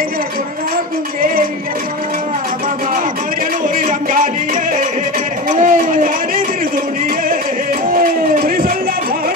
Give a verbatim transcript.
ஒரு அங்காளியே